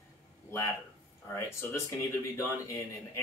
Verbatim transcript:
ladder. All right, so this can either be done in an